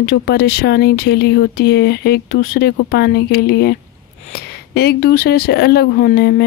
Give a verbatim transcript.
जो परेशानी झेली होती है एक दूसरे को पाने के लिए, एक दूसरे से अलग होने में।